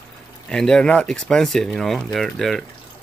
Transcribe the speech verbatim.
and they're not expensive, you know, they're they're